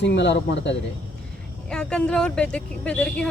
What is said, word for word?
ಸಿಂಗ್ ಮೇಲೆ ಆರೋಪ ಮಾಡ್ತಾ ಇದ್ದೀರಿ. ಯಾಕಂದ್ರೆ ಅವ್ರು ಬೆದರಿಕೆ ಬೆದರಿಕೆ